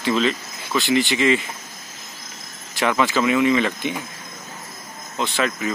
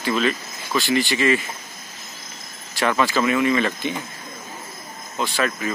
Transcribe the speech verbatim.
बोले कुछ नीचे के चार पांच कमरे उन्हीं में लगती हैं और साइड पर